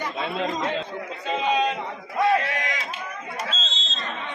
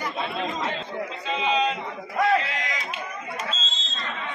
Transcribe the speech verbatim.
Super